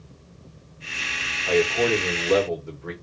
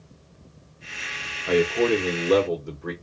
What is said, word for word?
I accordingly leveled the